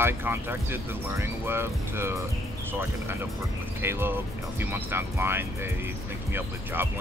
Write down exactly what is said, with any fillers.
I contacted the Learning Web to, so I could end up working with Caleb. You know, a few months down the line, they linked me up with JobLink.